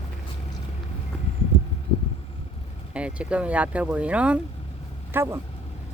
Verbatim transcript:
네, 지금 이 앞에 보이는 타분